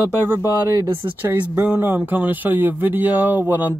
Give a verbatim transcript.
What's up everybody, this is Chase Bruner. I'm coming to show you a video what I'm